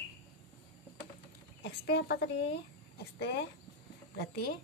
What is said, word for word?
X P apa tadi? X T berarti